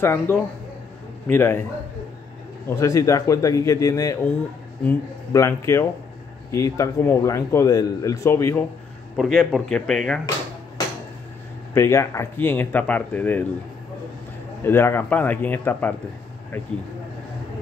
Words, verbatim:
Usando, mira, eh, no sé si te das cuenta aquí que tiene un, un blanqueo y está como blanco del el sobijo. ¿Por qué? Porque pega pega aquí en esta parte del de la campana, aquí en esta parte, aquí.